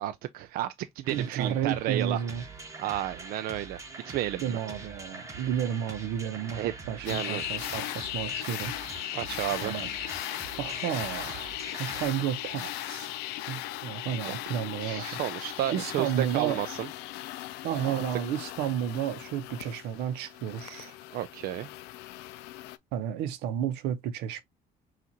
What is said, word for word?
Artık artık gidelim şu Interrail'a. Aynen öyle. Gitmeyelim. Gidelim abi ya. Gidelim abi gidelim. Evet, yani. Aç abi. Aha. Sonuçta sözde kalmasın. Aha abi İstanbul'da Söğütlü Çeşme'den çıkıyoruz. Okey. Hani İstanbul Söğütlü Çeşme.